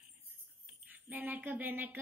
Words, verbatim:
వెనక వెనక